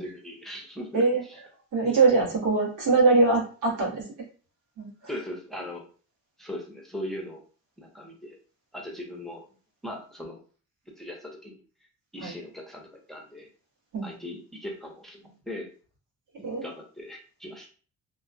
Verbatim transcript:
えー、一応じゃあそこはつながりはあったんですね。そうです。あの、そうですね。そういうのをなんか見て、あ、じゃあ自分も、まあ、その、物理やってた時に イーシー のお客さんとかいたんで、はい、アイティー いけるかもと思って、頑張ってきました。